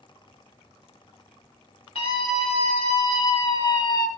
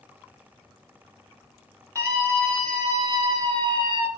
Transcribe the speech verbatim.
(no speech)